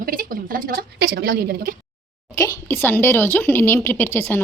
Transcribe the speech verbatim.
పెట్టేసి కొంచెం మసాలా చిన్న टेस्ट చేద్దాం ఎలా ఉంది ఏంటి ఓకే ఓకే ఈ సండే రోజు నేను ఏం ప్రిపేర్ చేశాను